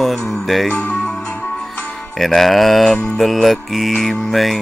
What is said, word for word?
one day, and I'm the lucky man.